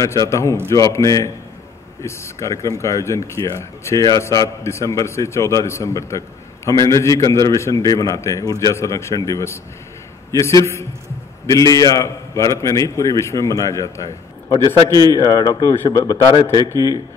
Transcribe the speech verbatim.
मैं चाहता हूं जो आपने इस कार्यक्रम का आयोजन किया छह या सात दिसंबर से चौदह दिसंबर तक हम एनर्जी कंजर्वेशन डे मनाते हैं, ऊर्जा संरक्षण दिवस। ये सिर्फ दिल्ली या भारत में नहीं, पूरे विश्व में मनाया जाता है। और जैसा कि डॉक्टर विषय बता रहे थे कि